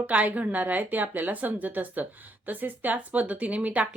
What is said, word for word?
काय घडणार आहे ते आपल्याला समजत असतं. तसेच त्याच पद्धतीने मी टाकले